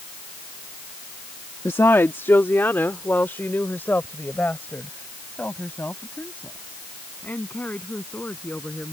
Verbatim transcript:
Besides, Josiana, while she knew herself to be a bastard, felt herself a princess, and carried her authority over him